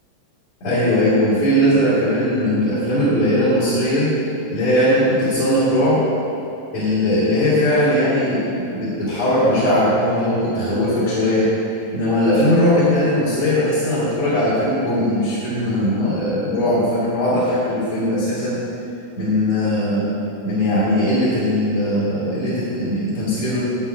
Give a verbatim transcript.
ايوه ايوه، الفيل الازرق كمان من الافلام القليله المصريه اللي هي بتتصنف رعب، اللي هي فعلا يعني بت- بتحرك مشاعرك، اه ممكن تخوفك شويه. انما الافلام الرعب التانية المصريه بحس انا بتفرج على فيلم كوميدي مش فيلم آه، رعب، فاهم؟ انا بقعد اضحك طول الفيلم اساسا من آه، من يعني قله ال- آه، قله الت- التمثيل